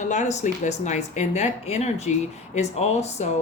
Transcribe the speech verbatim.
a lot of sleepless nights, and that energy is also